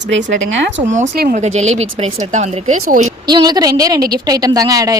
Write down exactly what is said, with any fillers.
பிரேஸ்லெட்டுங்க. So mostly உங்களுக்கு jelly beads bracelet தான் வந்திருக்கு. ஸோ இவங்களுக்கு ரெண்டே ரெண்டு கிஃப்ட் ஐட்டம் தாங்க ஆட் ஆயிருக்கு.